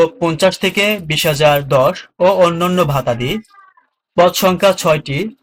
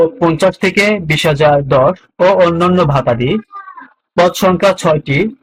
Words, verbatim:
পঞ্চাশ থেকে বিশ হাজার দশ ও অন্যান্য ভাতাদি। পদ সংখ্যা ছয়টি।